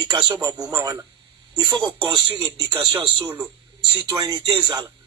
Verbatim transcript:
éducation babuma wana. Il faut qu'on construise l'éducation solo, citoyenneté zala.